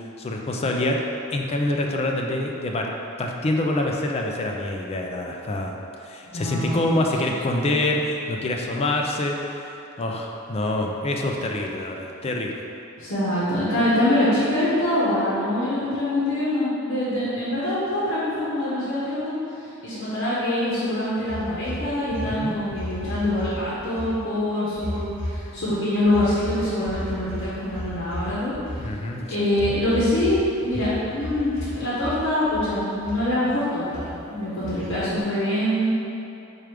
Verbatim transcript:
su responsabilidad. En cambio, el restaurante, en vez de par- partiendo por la pecera, la pecera bien, ya, ya, está- se siente cómoda, se quiere esconder, no quiere asomarse. Oh, no, eso es terrible, la verdad, terrible. O sea, ca- ca- en cambio la chica esta, guau, no, yo lo encontré muy tierno. De, de- en verdad todo para mí fue como demasiado tierno. Y se notaba que ellos seguramente eran pareja y estaban como que luchando todo el rato por su, su pequeño lugarcito que seguramente no le está costando nada barato. Ujú, sí. Eh, lo que sí, mira, mm, la torta, pucha, no es la mejor torta. Me encontré el pedazo re bien,